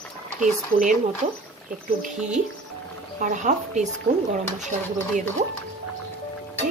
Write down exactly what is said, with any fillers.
টিস্পুনের মতো একটু ঘি আর হাফ টিস্পুন গরম মশলার গুঁড়ো দিয়ে দেবো।